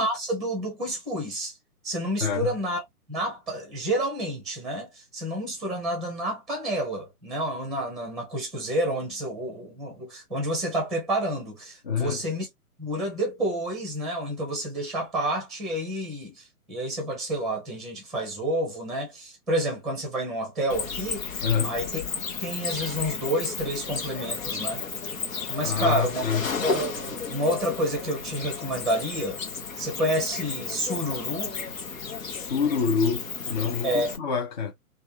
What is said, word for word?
massa do, do cuscuz. Você não mistura é. nada. Na, geralmente, né? Você não mistura nada na panela, né? Na, na, na cuscuzeira, onde, onde você está preparando. Uhum. Você mistura depois, né? Ou então você deixa à parte e aí, e aí você pode, sei lá, tem gente que faz ovo, né? Por exemplo, quando você vai num hotel aqui, uhum. aí tem, tem às vezes uns dois, três complementos, né? Mas, cara, ah, uma, uma outra coisa que eu te recomendaria, você conhece sururu? Sururu, não vou é, falar, cara.